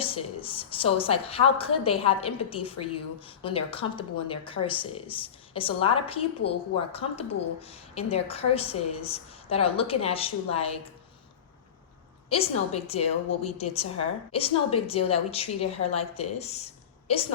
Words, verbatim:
curses. So it's like, how could they have empathy for you when they're comfortable in their curses? It's a lot of people who are comfortable in their curses that are looking at you like, it's no big deal what we did to her. It's no big deal that we treated her like this. It's no